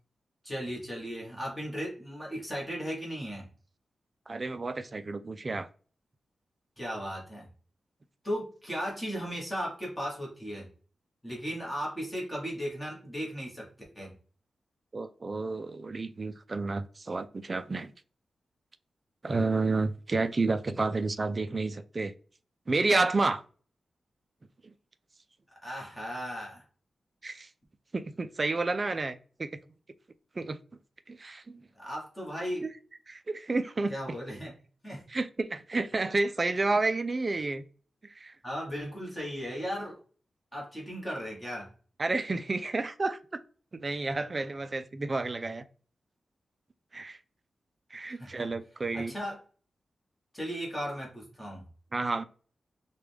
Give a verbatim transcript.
चलिए चलिए, आप इंटरे एक्साइटेड है कि नहीं है? अरे मैं बहुत एक्साइटेड हूँ, पूछिए आप। क्या बात है। तो क्या चीज हमेशा आपके पास होती है लेकिन आप इसे कभी देखना देख नहीं सकते हैं? ओहो, बड़ी ही खतरनाक सवाल पूछा आपने। अ, क्या चीज आपके पास है जिसे आप देख नहीं सकते? मेरी आत्मा। आहा। सही बोला ना मैंने? आप तो भाई क्या बोले। अरे सही जवाब है कि नहीं है ये? हाँ बिल्कुल सही है यार। आप चीटिंग कर रहे हैं क्या? अरे नहीं। नहीं यार, मैंने बस ऐसे ही दिमाग लगाया। चलो कोई नहीं। अच्छा, चलिए एक और मैं पूछता हूँ। हाँ हाँ।